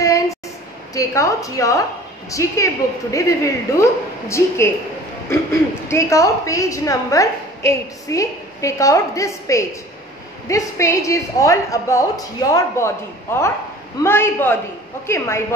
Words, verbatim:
Friends, take out your G K book. Today we will do G K. Take out page number eight. See, take out this page. This page is all about your body or my body. Okay, my body.